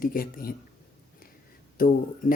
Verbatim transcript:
कहते हैं। तो